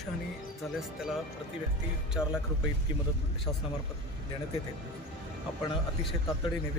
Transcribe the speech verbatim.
हानी झाल्यास त्याला प्रति व्यक्ती चार लाख रुपये इतकी मदत शासनामार्फत देण्यात येते. आपण अतिशय तातडीने